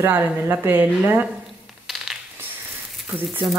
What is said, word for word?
entrare nella pelle, posizionare